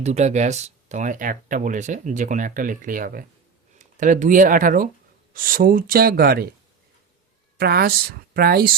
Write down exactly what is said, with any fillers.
দুটা গ্যাস তোমায় একটা বলেছে, যে কোনো একটা লিখলেই হবে। তাহলে দুইয়ের আঠারো, শৌচাগারে প্রাস প্রায়